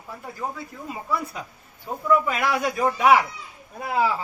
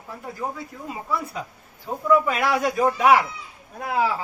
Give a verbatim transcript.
મકાન તો જો ભાઈ કેવું મકાન છે, છોકરો પહેણા છે જોરદાર અને